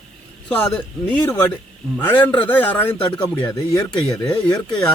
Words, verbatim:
So அது நீர் வடி மழைன்றதை யாராலையும் தடுக்க முடியாது, இயற்கை அது. இயற்கை